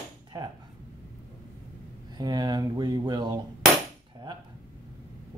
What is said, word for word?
tap. And we will tap